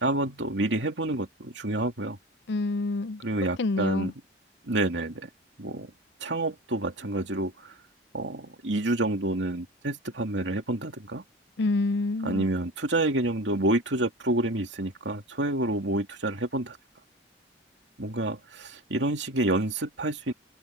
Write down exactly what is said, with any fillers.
한번 또 미리 해 보는 것도 중요하고요. 음 그리고 약간 그렇겠네요. 네네네. 뭐 창업도 마찬가지로 어 이 주 정도는 테스트 판매를 해 본다든가 음. 아니면 투자의 개념도 모의 투자 프로그램이 있으니까 소액으로 모의 투자를 해 본다든가 뭔가 이런 식의 연습할 수 있